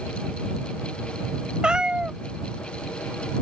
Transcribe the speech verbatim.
(no speech)